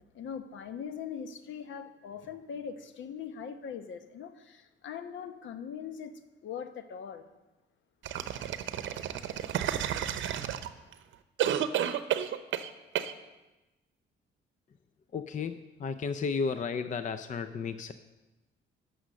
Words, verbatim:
You know, pioneers in history have often paid extremely high prices. You know, I'm not convinced it's worth at all. Okay, I can say you are right that astronaut makes